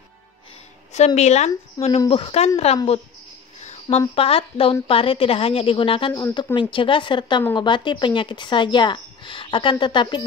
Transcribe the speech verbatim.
Sembilan, menumbuhkan rambut. Manfaat daun pare tidak hanya digunakan untuk mencegah serta mengobati penyakit saja, akan tetapi